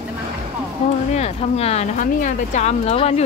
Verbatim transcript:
โอ้เนี่ยทำงานนะคะมีงานประจำแล้ววันหยุด